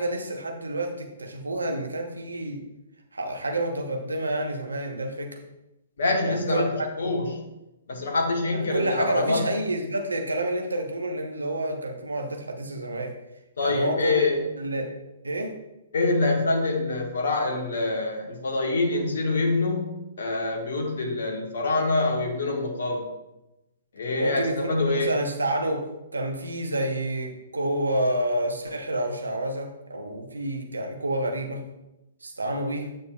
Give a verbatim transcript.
لسه لحد دلوقتي اكتشفوها ان كان في ح- حاجه متقدمه يعني زمان، ده الفكره. ماشي، يعني لسه ما كل اكتشفوش، بس ما حدش ينكر ان كل حاجه ما فيش الاهرامات. اي اثبات للكلام اللي انت بتقوله، اللي اللي هو كان في معدات حديثه زمان. يعني طيب موقع ايه؟ اللي... ايه؟ ايه اللي هيخلي الفراعنه الفضائيين ينزلوا يبنوا آه، بيوت لل- للفراعنه او يبنوا لهم مقابر؟ ايه ممكن يكون هيستفادوا مثلا ايه؟ استعانوا، كان في زي قوة سحر أو شعوذة، أو في يعني قوة غريبة استعانوا بيها.